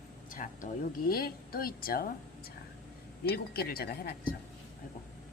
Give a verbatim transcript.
자, 또 여기 또 있죠. 자, 일곱 개를 제가 해놨죠. 아이고,